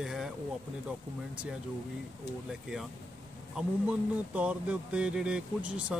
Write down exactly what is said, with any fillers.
है वो अपने डॉकूमेंट्स या जो भी वो लैके आन। अमूमन तौर दे उत्ते जिहड़े कुछ